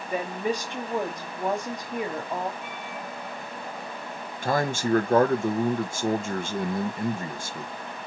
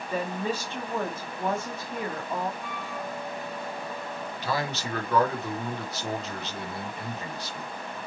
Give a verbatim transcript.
Then Mister Woods wasn't here all... Times he regarded the wounded soldiers in enviously.